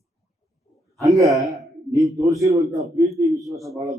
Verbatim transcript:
ಹಂಗ ನೀವು ತೋರಿಸಿರುವಂತಹ ಪ್ರೀತಿ ವಿಶ್ವಾಸ ಬಹಳ